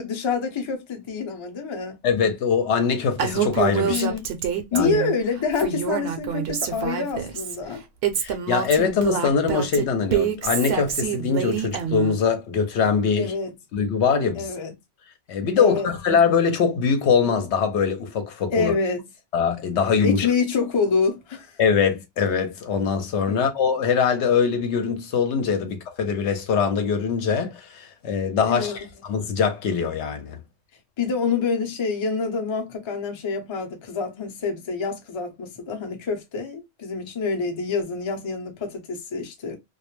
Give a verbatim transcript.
Dışarıdaki köfte değil ama, değil mi? Evet, o anne köftesi çok ayrı bir şey. Niye öyle? De herkes annesinin köftesi ayrı aslında. Ya evet ama sanırım o şeyden hani anne köftesi deyince o çocukluğumuza götüren bir evet. duygu var ya biz. Evet. E, bir de o evet. köfteler böyle çok büyük olmaz. Daha böyle ufak ufak olur. Evet. Daha, daha yumuşak. Ekmeği çok olur. Evet, evet. Ondan sonra o herhalde öyle bir görüntüsü olunca ya da bir kafede bir restoranda görünce e, daha evet. şey, sana sıcak geliyor yani. Bir de onu böyle şey yanına da muhakkak annem şey yapardı, kızartan sebze, yaz kızartması da hani köfte bizim için öyleydi. Yazın yaz yanında patatesi işte